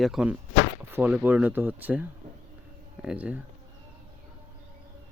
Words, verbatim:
এখন ফলে পরিণত হচ্ছে। এই যে